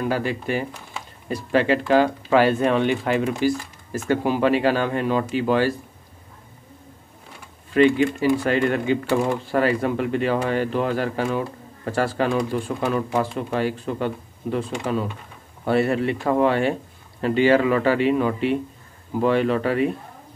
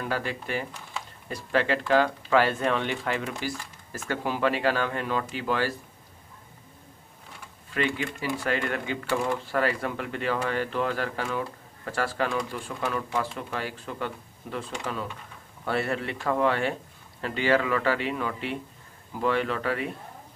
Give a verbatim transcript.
ठंडा देखते हैं। इस पैकेट का प्राइस है ओनली फाइव रुपीज़। इसका कंपनी का नाम है naughty boys. Free gift inside. इधर गिफ्ट का बहुत सारा एग्जांपल भी दिया हुआ है। दो हज़ार का नोट, पचास का नोट, दो सौ का नोट, पाँच सौ का, एक सौ का, दो सौ का नोट। और इधर लिखा हुआ है dear lottery, naughty boy lottery